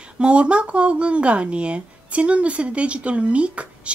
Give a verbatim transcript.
Mă urma cu o gânganie, ținându-se de degetul mic și